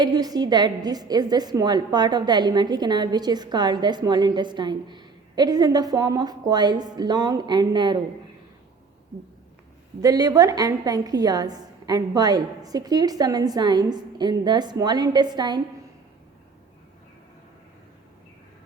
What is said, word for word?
Here you see that this is the small part of the alimentary canal which is called the small intestine. It is in the form of coils, long and narrow. The liver and pancreas and bile secrete some enzymes in the small intestine.